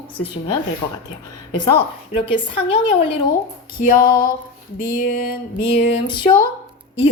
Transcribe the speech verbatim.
쓰시면 될 것 같아요. 그래서 이렇게 상형의 원리로 기역, 니은, 미음, 쇼